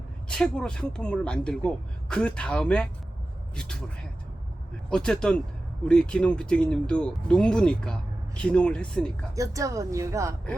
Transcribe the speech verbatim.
최고로 상품을 만들고 그 다음에 유튜브를 해야 돼요. 어쨌든 우리 기농 비트기님도 농부니까 기농을 했으니까 여쭤본 이유가